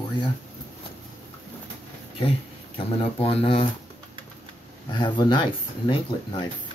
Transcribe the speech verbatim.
for you. Okay, coming up on, uh, I have a knife, an anklet knife.